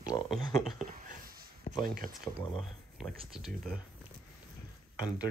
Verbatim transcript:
blankets, but Lana likes to do the under